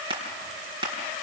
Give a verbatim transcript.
(no speech)